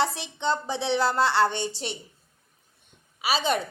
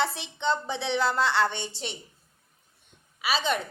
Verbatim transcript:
Plastic cup બદલવામાં આવે છે। આગળ